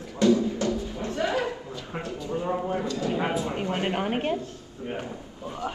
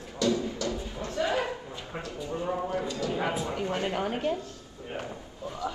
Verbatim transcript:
You want it on again? Yeah.